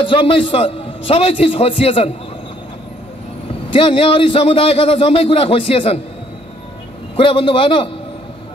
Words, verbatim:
जम्मै सबै चिज खोसिएछन् त्यहाँ न्याउरी समुदायका त जम्मै कुरा खोसिएछन् कुरा भन्नु भएन